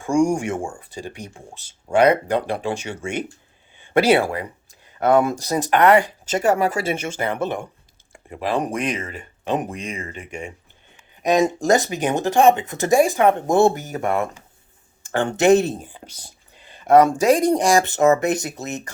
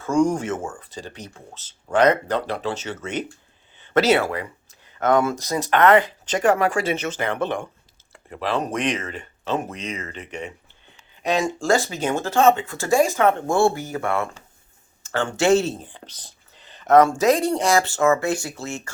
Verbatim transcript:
Prove your worth to the peoples, right? Don't, don't, don't you agree? But anyway, um, since I check out my credentials down below, I'm weird. I'm weird, okay? And let's begin with the topic. For today's topic will be about um, dating apps. Um, dating apps are basically